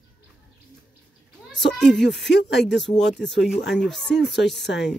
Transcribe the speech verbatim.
So if you feel like this word is for you and you've seen such signs,